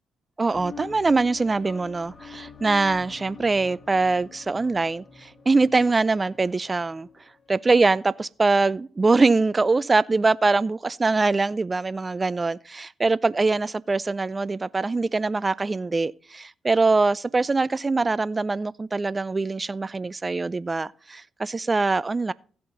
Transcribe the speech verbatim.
Oo, tama naman yung sinabi mo 'no, na siyempre 'pag sa online, anytime nga naman puwede siyang replyan tapos 'pag boring kausap 'di ba parang bukas na nga lang 'di ba may mga gano'n. Pero 'pag ayan nasa personal mo 'di ba parang hindi ka na makakahindi. Pero sa personal kasi mararamdaman mo kung talagang willing siyang makinig sa'yo 'di ba? Kasi sa online